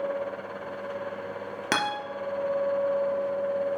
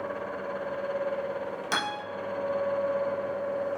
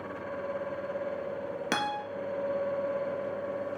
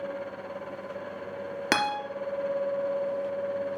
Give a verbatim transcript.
(no speech)